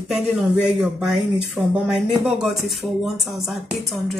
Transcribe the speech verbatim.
depending on where you're buying it from. But my neighbor got it for one thousand eight hundred.